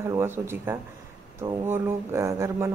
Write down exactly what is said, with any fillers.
हलवा सूजी का, तो वो लोग अगर मन